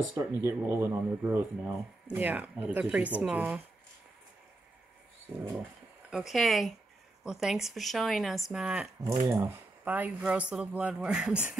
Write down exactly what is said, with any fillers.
starting to get rolling on their growth now. Yeah, um, they're pretty small. So. Okay. Well, thanks for showing us, Matt. Oh, yeah. Bye, you gross little bloodworms.